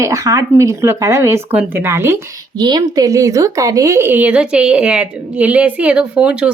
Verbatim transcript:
Hot మిల్క్లో కదా వేసుకొని తినాలి. ఏం తెలీదు కానీ ఏదో చెయ్యి వెళ్ళేసి ఏదో ఫోన్ చూసి